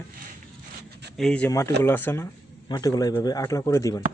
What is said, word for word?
এই যে মাটিগুলো আছে না, মাটিগুলো এইভাবে আগলা করে দিবেন।